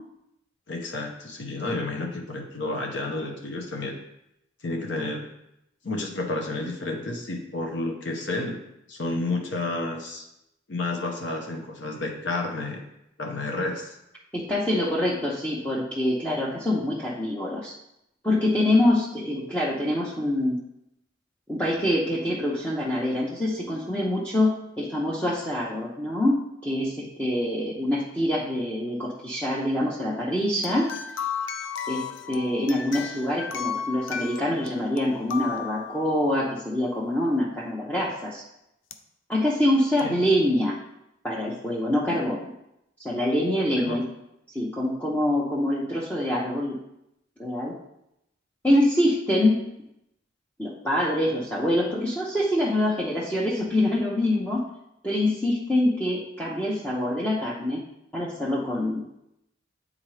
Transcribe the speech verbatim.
Exacto, sí, no, yo me imagino que, por ejemplo, allá donde tú vives también tiene que tener muchas preparaciones diferentes y por lo que sé, son muchas más basadas en cosas de carne, carne de res. Estás en lo correcto, sí, porque claro, acá son muy carnívoros. Porque tenemos, eh, claro, tenemos un, un país que, que tiene producción ganadera, entonces se consume mucho el famoso asado, ¿no? Que es este, unas tiras de, de costillar, digamos, a la parrilla. Este, en algunos lugares, como por ejemplo los americanos, lo llamarían como una barbacoa, que sería como, ¿no?, una carne a las brasas. Acá se usa leña para el fuego, no carbón. O sea, la leña, Mejor. le, sí, como, como, como el trozo de árbol real. Insisten los padres, los abuelos, porque yo no sé si las nuevas generaciones opinan lo mismo, pero insisten que cambia el sabor de la carne al hacerlo con,